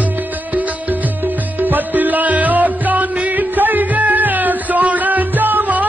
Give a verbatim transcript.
पतलायो कानी